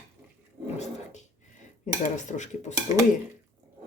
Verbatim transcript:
Ось так. Він зараз трошки постоє.